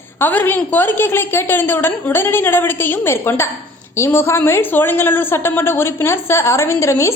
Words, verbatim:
அவர்களின் கோரிக்கைகளை கேட்டறிந்தவுடன் உடனடி நடவடிக்கையும் மேற்கொண்டார். இம்முகாமில் சோழிங்கநல்லூர் சட்டமன்ற உறுப்பினர் ச அரவிந்த் ரமேஷ்,